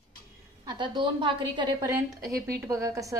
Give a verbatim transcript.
आता दोन भाकरी करेपर्यंत हे पीठ बघा कसं